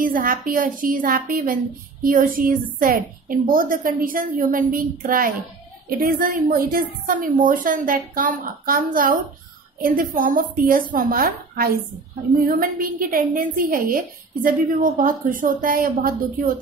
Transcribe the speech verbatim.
is happy or she is happy when he or she is sad. In both the conditions, human being cry. It is a it is some emotion that come comes out in the form of tears from our eyes. Human being की tendency है ये कि जब भी वो बहुत खुश होता है या बहुत दुखी होता है